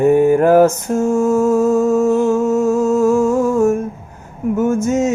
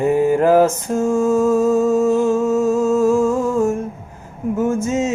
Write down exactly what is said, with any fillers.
হে রাসূল বুঝি